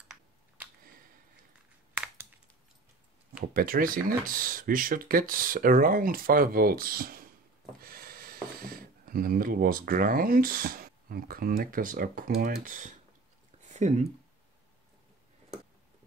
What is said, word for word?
For batteries in it, we should get around five volts. And the middle was ground. And connectors are quite thin.